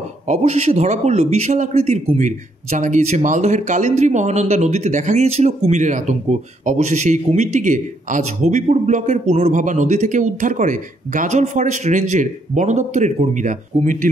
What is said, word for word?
অবশেষে ধরা পড়ল বিশাল আকৃতির কুমির। জানা গিয়েছে মালদহের কালিন্দ্রী মহানন্দা নদীতে দেখা গিয়েছিল কুমিরের আতঙ্ক। অবশেষে এই কুমিরটিকে আজ হবিপুর ব্লকের পুনর্ভাবা নদী থেকে উদ্ধার করে গাজল ফরেস্ট রেঞ্জের বন দপ্তরের কর্মীরা। কুমিরটি